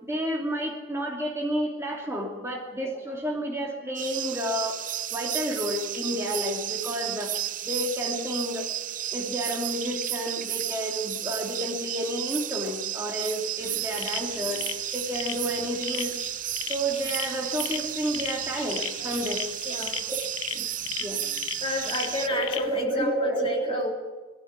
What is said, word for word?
They might not get any platform, but this social media is playing a vital role in their life because uh, they can sing. If they are a musician, they can uh, they can play any instrument, or else if they are dancer, they can do any reels. So they are uh, showcasing their talent from this. Yeah. Yeah. As I can add some examples like uh,